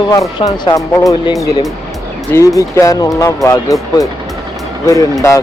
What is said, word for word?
വർഷം ശമ്പളം ഇല്ലെങ്കിലും ജീവിക്കാനുള്ള വകുപ്പ് ഇവരുണ്ടാക്കും.